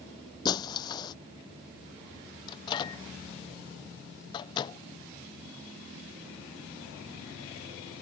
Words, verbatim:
(no speech)